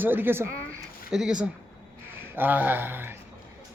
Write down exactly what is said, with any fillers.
এদিকে এসো, এদিকে এসো।